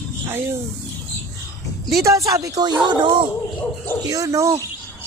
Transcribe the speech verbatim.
Ayun. Dito sabi ko, yun oh. Yun oh.